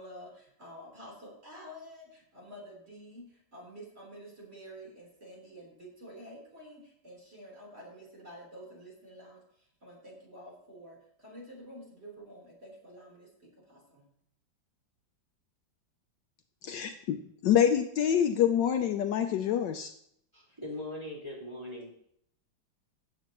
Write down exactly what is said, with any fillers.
uh, Apostle Allen, uh, Mother D, uh, Miss uh, Minister Mary, and Sandy, and Victoria. Hey, Queen, and Sharon. I hope I didn't miss anybody. Those in the listening lounge. I want to thank you all for coming into the room. It's a beautiful room, and thank you for allowing me to speak, Apostle. Lady D, good morning. The mic is yours. Good morning. Good morning.